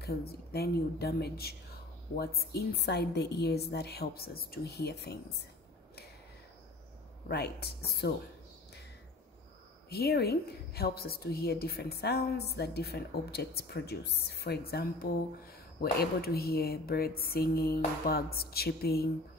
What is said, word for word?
because then you damage what's inside the ears that helps us to hear things. Right, so hearing helps us to hear different sounds that different objects produce. For example, we're able to hear birds singing, bugs chirping,